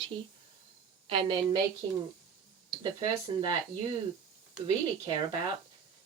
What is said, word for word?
duty, and then making the person that you really care about